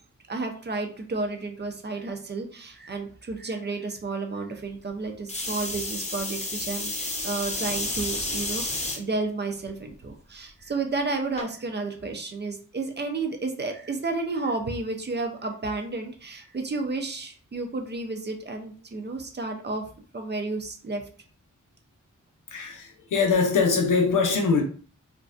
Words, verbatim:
I have tried to turn it into a side hustle and to generate a small amount of income, like the small business projects which I'm uh, trying to, you know, delve myself into. So with that, I would ask you another question: Is is any is there is there any hobby which you have abandoned, which you wish you could revisit and you know start off from where you s- left? Yeah, that's that's a great question.